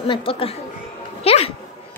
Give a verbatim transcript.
Me toca. Mira.